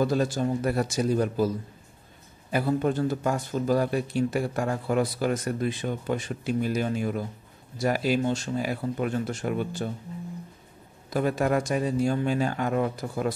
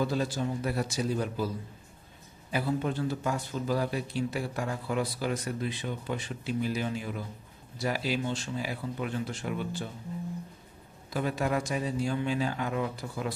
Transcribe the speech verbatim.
বোতলে চমক দেখাচ্ছে লিভারপুল। এখন পর্যন্ত পাঁচ ফুটবলারকে কিনতে তারা খরচ করেছে দুইশো পঁয়ষট্টি মিলিয়ন ইউরো, যা এই মৌসুমে এখন পর্যন্ত সর্বোচ্চ। তবে তারা চাইলে নিয়ম মেনে আরও অর্থ খরচ